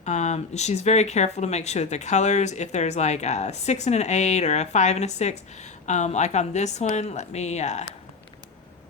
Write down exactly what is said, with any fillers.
Um, she's very careful to make sure that the colors, if there's like a six and an eight or a five and a six, um, like on this one, let me uh,